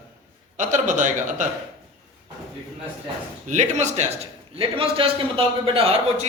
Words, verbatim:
अतर बताएगा, अतर litmus test. Litmus test litmus test के मुताबिक बेटा हर वो चीज